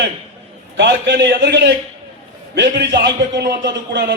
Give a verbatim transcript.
ಕಾರ್ಖಾನೆ ಎದುರುಗಡೆ ವೇಬ್ರಿಡ್ಜ್ ಆಗ್ಬೇಕು ಅನ್ನುವಂಥದ್ದು ಕೂಡ